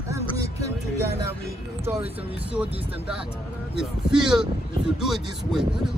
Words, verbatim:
And we came to Ghana, we tourists, and we saw this and that. We feel if you do it this way,